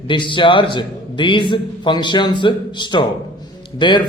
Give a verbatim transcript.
discharge these functions stop. Their